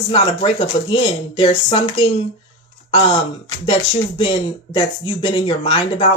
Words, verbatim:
It's not a breakup again. There's something um, that you've been, that's you've been in your mind about